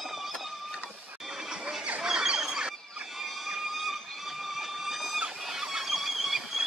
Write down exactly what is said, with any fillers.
(no speech)